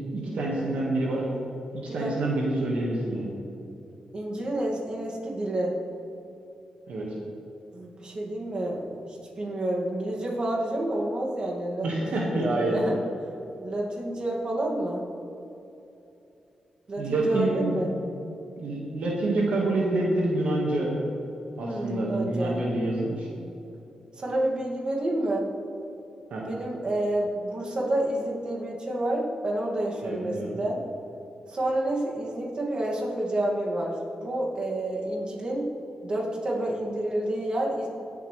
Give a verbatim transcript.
İki tanesinden biri var. İki Tamam. tanesinden birini söyleyebilirsin yani. İncil'in es- en eski dili. Evet. Bir şey diyeyim mi? Hiç bilmiyorum. İngilizce falan diyeceğim de olmaz yani. Latince, Hayır, hayır. Latince falan mı? Latince olabilir Latin, mi? Latince kabul edilebilir, Yunanca Ha, aslında. Yunanca. Yunanca diye yazılmış. Sana bir bilgi vereyim mi? Heh, Benim eee, Bursa'da İznik diye bir ilçe var. Ben orada yaşıyordum evet biliyorum. eskiden. Sonra neyse İznik'te bir Ayasofya Camii var. Bu eee İncil'in dört kitaba indirildiği yer